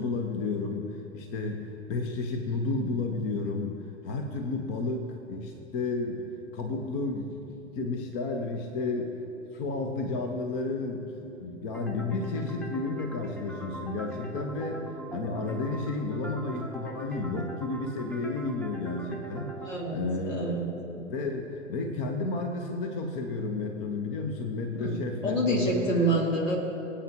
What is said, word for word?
bulabiliyorum. İşte beş çeşit noodle bulabiliyorum. Her türlü balık, işte kabuklu yemişler, işte su altı canlıları, yani bin bir çeşit ürünle karşılaşıyorsun gerçekten ve hani aradığın şeyi bulamama ihtimali yok gibi bir seviyeye iniyor gerçekten. Evet, evet. Ve ve kendi markasını da çok seviyorum Metro'nun, biliyor musun? Metro Hı. Şef, Onu Metro diyecektim ben de.